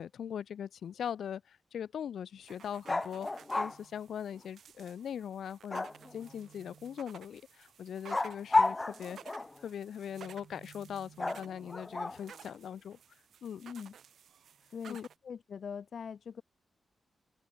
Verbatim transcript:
呃，通过这个请教的这个动作去学到很多公司相关的一些，呃，内容啊，或者精进自己的工作能力。我觉得这个是特别特别特别能够感受到从刚才您的这个分享当中。嗯。嗯，对，就嗯。会觉得在这个